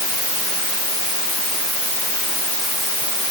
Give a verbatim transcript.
(no speech)